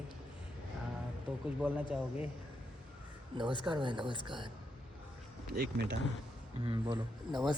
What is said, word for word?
आ, तो कुछ बोलना चाहोगे? नमस्कार भाई, नमस्कार। एक मिनट, हाँ बोलो। नमस्कार।